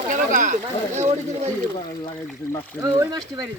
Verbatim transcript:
ওই মাছটি বাইরে